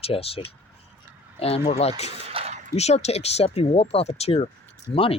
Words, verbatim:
tested. And we're like, you start to accepting war profiteer money.